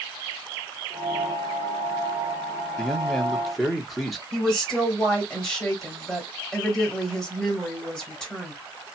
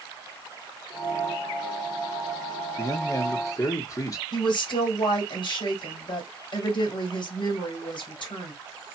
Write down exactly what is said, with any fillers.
The young man looked very pleased. He was still white and shaken, but evidently his memory was returned.